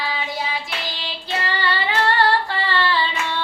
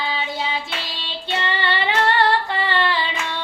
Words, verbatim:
આજે ક્યાં